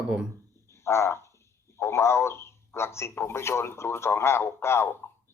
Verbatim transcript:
ผมอ่าผมเอาหลักสิบผมไปชนศูนย์สองห้าหกเก้า